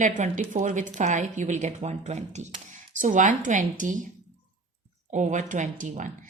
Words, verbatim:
twenty-four with five, you will get one hundred twenty. So one hundred twenty over twenty-one.